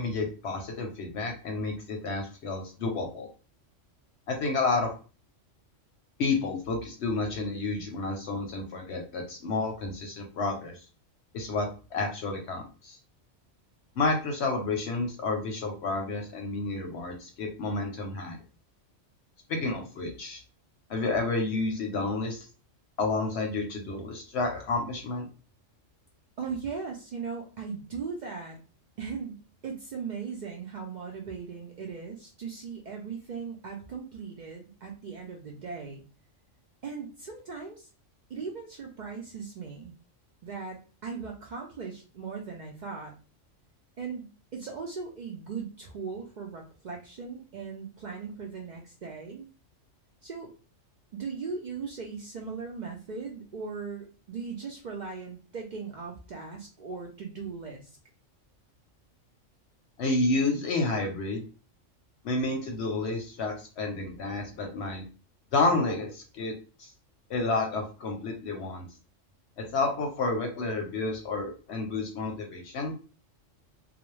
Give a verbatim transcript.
immediate positive feedback and makes the task feels doable. I think a lot of people focus too much on the huge milestones and forget that small, consistent progress is what actually counts. Micro celebrations or visual progress and mini rewards keep momentum high. Speaking of which, have you ever used a done list alongside your to-do list to track accomplishment? Oh, yes, you know, I do that. And it's amazing how motivating it is to see everything I've completed at the end of the day. And sometimes it even surprises me that I've accomplished more than I thought. And it's also a good tool for reflection and planning for the next day. So, do you use a similar method or do you just rely on ticking off tasks or to do list? I use a hybrid. My main to-do list tracks pending tasks, but my done list gets a lot of completely ones. It's helpful for weekly reviews or and boost motivation.